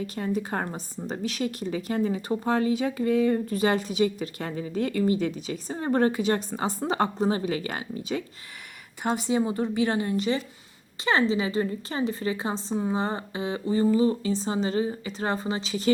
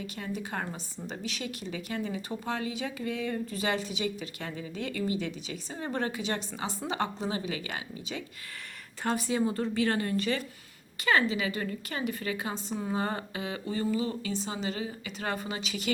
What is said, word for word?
kendi karmasında bir şekilde kendini toparlayacak ve düzeltecektir kendini diye ümit edeceksin ve bırakacaksın. Aslında aklına bile gelmeyecek. Tavsiyem odur, bir an önce kendine dönük, kendi frekansınla uyumlu insanları etrafına çekebilirsin.